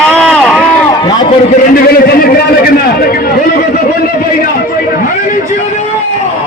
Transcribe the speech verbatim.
నా కొడుకు రెండు వేల సంవత్సరాల కింద